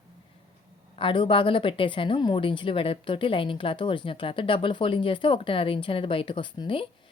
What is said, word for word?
అడుగు భాగంలో పెట్టేశాను. మూడు ఇంచులు వెడల్పుతోటి lining cloth, original cloth. Double folding చేస్తే ఒకటిన్నర ఇంచ్ అనేది బయటకు వస్తుంది.